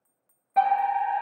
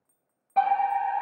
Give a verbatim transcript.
(no speech)